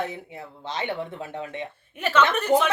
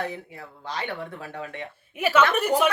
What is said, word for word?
வாயில வருது வண்ட வண்டையா. இல்ல